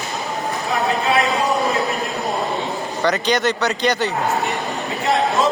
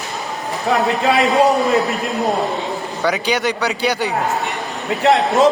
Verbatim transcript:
Витягай голову і підіймо. Перекидуй, перекидуй. Витягай,